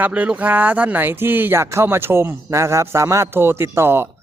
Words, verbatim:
ครับหรือลูกค้าท่านไหนที่อยากเข้ามาชมนะครับสามารถโทรติดต่อ